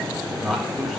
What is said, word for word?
not